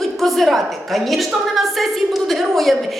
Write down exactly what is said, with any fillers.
Козирати. Звісно, вони на сесії будуть героями.